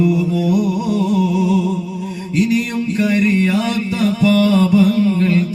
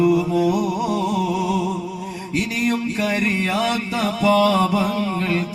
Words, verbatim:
ഇനിയും കരിയാത്ത പാപങ്ങൾ